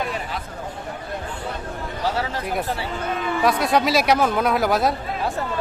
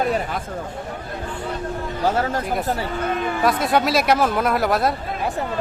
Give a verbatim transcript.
ঠিক আছে। আজকে সব মিলিয়ে কেমন মনে হলো বাজার?